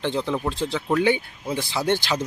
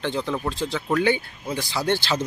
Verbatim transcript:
যত্ন পরিচর্যা করলেই আমাদের ছাদের ছাদ